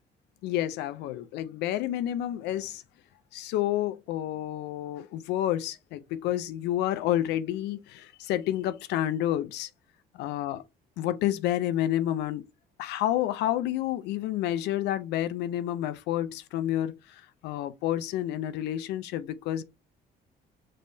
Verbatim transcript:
Yes, I've heard. Like bare minimum is so uh, worse, like because you are already setting up standards. Uh, what is bare minimum, and how how do you even measure that bare minimum efforts from your uh, person in a relationship? Because